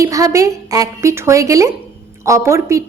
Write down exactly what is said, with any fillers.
এইভাবে এক পিঠ হয়ে গেলে অপর পিঠ